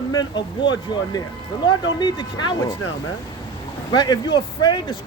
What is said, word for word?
men of war drawn near. The Lord don't need the cowards now, man. Right? If you're afraid, the